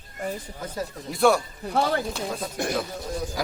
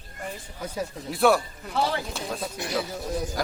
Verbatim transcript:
Bisa.